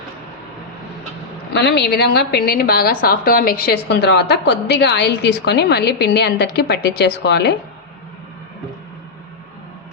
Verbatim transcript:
మనం ఈ విధంగా పిండిని బాగా సాఫ్ట్గా మిక్స్ చేసుకున్న తర్వాత కొద్దిగా ఆయిల్ తీసుకొని మళ్ళీ పిండి అంతటికి పట్టించేసుకోవాలి.